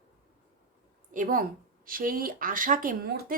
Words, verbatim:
এবং সেই আশাকে মরতে